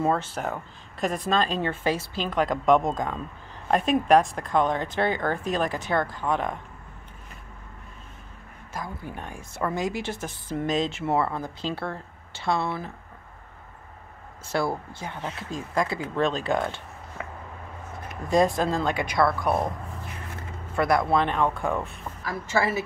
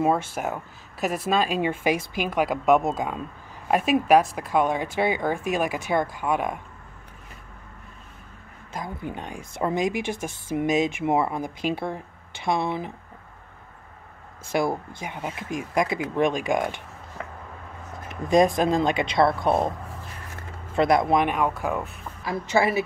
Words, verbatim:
more so, because it's not in your face pink like a bubble gum. I think that's the color. It's very earthy, like a terracotta. That would be nice. Or maybe just a smidge more on the pinker tone. So yeah, that could be that could be really good. This and then like a charcoal for that one alcove. I'm trying to